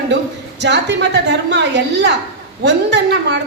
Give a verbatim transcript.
ಜಾತಿ ಮತ ಧರ್ಮ ಎಲ್ಲ ಒಂದನ್ನ